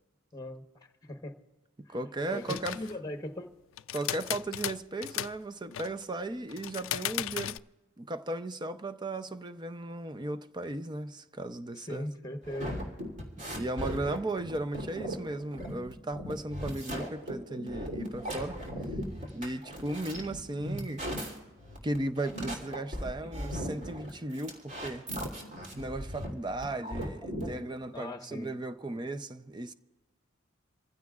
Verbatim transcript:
Ah. Qualquer, Qualquer qualquer, coisa daí que eu tô. qualquer falta de respeito, né? Você pega, sai e já tem o dinheiro, o capital inicial para estar sobrevivendo num- em outro país, né? Se caso dê Sim, certo. certeza. E é uma grana boa, e geralmente é isso mesmo. Eu tava conversando com um amigo meu que pretende ir pra fora. E tipo, o mínimo assim que ele vai precisar gastar é uns cento e vinte mil, porque esse negócio de faculdade, ter a grana para Ah, sim. sobreviver ao começo. Isso